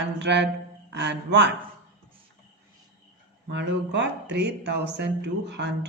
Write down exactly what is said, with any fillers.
hundred one. Malu got three thousand two hundred.